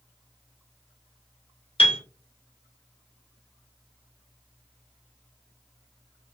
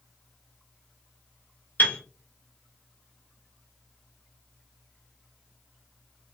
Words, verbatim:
(no speech)